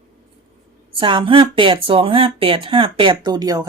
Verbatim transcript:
สามห้าแปด สองห้าแปด ห้าแปดตัวเดียวค่ะ